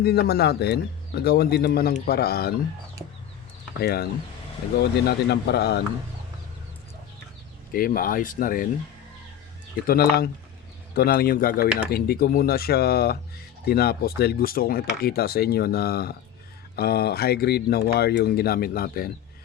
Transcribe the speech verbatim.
din naman natin, nagawan din naman ng paraan. Ayan, nagawan din natin ng paraan. Okay, maayos na rin. Ito na lang, ito na lang yung gagawin natin. Hindi ko muna siya tinapos dahil gusto kong ipakita sa inyo na uh, high grade na wire yung ginamit natin.